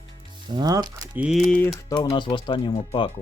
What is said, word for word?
Так, і хто в нас в останньому паку?